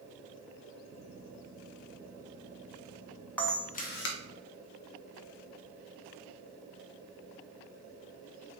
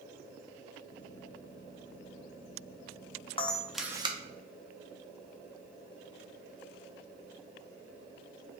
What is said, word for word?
(no speech)